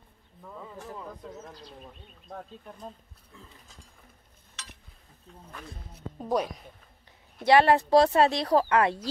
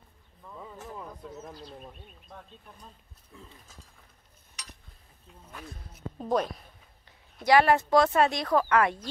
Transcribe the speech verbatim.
No, no vamos a hacer grande, me imagino. Va aquí, carnal. Aquí vamos a hacer un... Bueno, ya la esposa dijo allí.